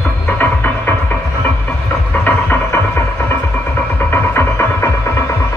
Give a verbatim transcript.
(no speech)